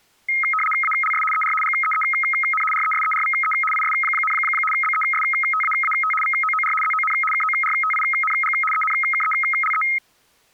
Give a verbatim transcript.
(no speech)